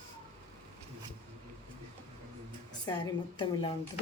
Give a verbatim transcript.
శారీ మొత్తం ఇలా ఉంటుంది.